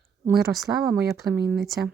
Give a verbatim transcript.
Мирослава, моя племінниця.